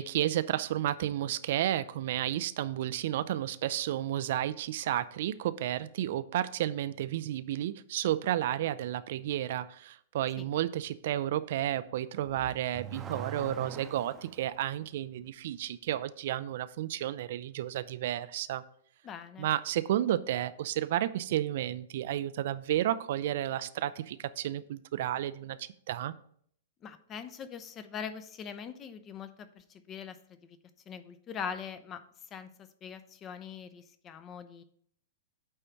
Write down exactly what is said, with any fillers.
Chiese trasformate in moschee, come a Istanbul, si notano spesso mosaici sacri coperti o parzialmente visibili sopra l'area della preghiera. Poi in Sì. molte città europee puoi trovare bipore o rose gotiche anche in edifici che oggi hanno una funzione religiosa diversa. Bene. Ma secondo te osservare questi elementi aiuta davvero a cogliere la stratificazione culturale di una città? Ma penso che osservare questi elementi aiuti molto a percepire la stratificazione culturale, ma senza spiegazioni rischiamo di